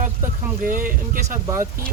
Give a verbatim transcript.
अब तक हम गए, इनके साथ बात की